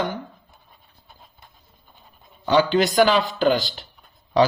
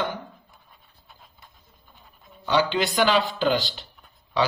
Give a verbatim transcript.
Acquisition of trust.